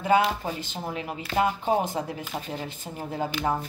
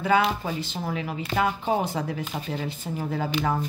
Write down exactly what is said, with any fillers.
quali sono le novità, cosa deve sapere il segno della bilancia.